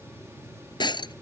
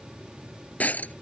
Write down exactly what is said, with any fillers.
(no speech)